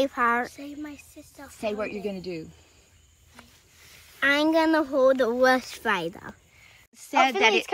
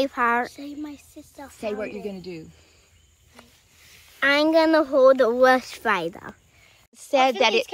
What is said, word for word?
Save her. Save my sister. Say what you're going to do. I'm going to hold the worst spider. Said that it